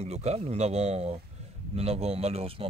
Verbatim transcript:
Local. Nous n'avons nous n'avons malheureusement